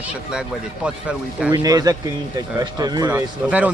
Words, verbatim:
esetleg, vagy egy padfelújításban. Úgy nézek ki, mint egy festőművész.